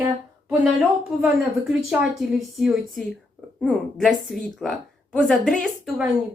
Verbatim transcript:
пональопуване, виключателі всі оці, ну, для світла, позадристувані.